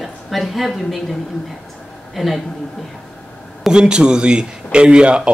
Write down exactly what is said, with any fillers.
But have we made an impact? And I believe we have. Moving to the area of